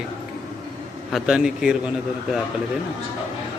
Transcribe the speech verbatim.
हाताने खीर बनवताना दाखवले ते ना.